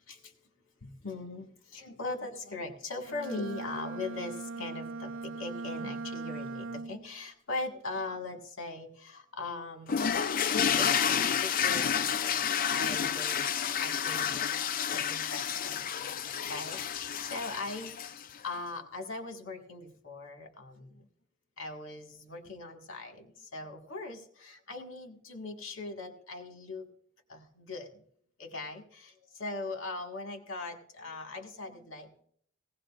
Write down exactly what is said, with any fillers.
Mhm. Well, that's correct. So for me, uh, with this kind of topic, I can actually relate. Okay, but uh, let's say um, before I was actually self-invested, right? So I, uh, as I was working before, um, I was working on site. So of course, I need to make sure that I look uh, good. Okay, so uh, when I got, uh, I decided like